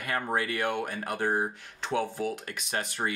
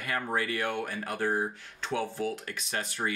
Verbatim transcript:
ham radio and other twelve volt accessories.